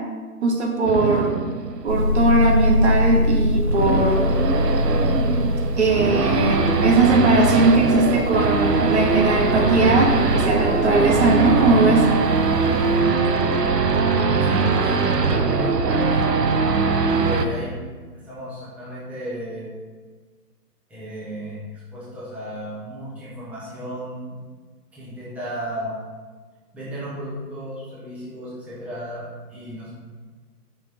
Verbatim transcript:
justo por, por todo lo ambiental y por eh, esa separación que existe con la, la empatía hacia la naturaleza, ¿no? ¿Cómo ves? Estamos actualmente eh, expuestos a mucha información que intenta vendernos productos, servicios, etcétera, y nos